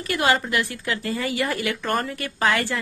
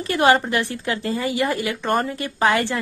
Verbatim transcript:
के द्वारा प्रदर्शित करते हैं। यह इलेक्ट्रॉन के पाए जाने